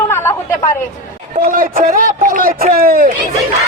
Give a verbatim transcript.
নালা হতে পারে। পলাইছে রে পলাইছে।